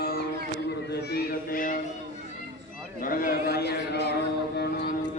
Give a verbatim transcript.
Marga